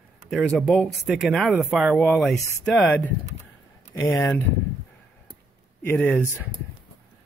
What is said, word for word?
there's a bolt sticking out of the firewall, a stud, and it is